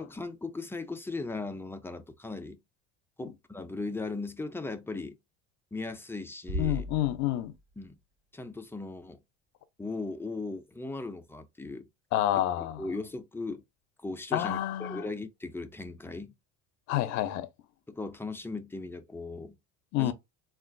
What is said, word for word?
韓国サイコスリラーの中だとかなりポップな部類であるんですけど、ただやっぱり見やすいし、うんうんうん。うん、ちゃんとその、おお、おお、こうなるのかっていう、やっぱりこうあ予測、こう視聴者があ。あ裏切ってくる展開あ。はいはいはい。とかを楽しむっていう意味では、こう、う味ん。